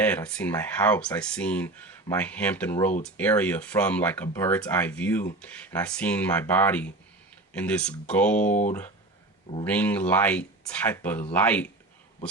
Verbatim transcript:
I seen my house. I seen my Hampton Roads area from like a bird's eye view, and I seen my body in this gold ring light type of light